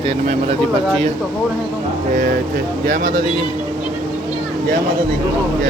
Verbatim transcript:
ਤਿੰਨ ਮੈਂਬਰਾਂ ਦੀ ਪਰਚੀ ਹੈ ਤੇ ਇੱਥੇ ਜੈ ਮਾਤਾ ਦੀ ਜੀ, ਜੈ ਮਾਤਾ ਦੀ।